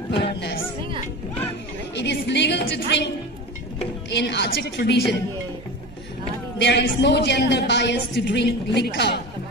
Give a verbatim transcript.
Goodness. It is legal to drink in Aceh tradition. There is no gender bias to drink liquor.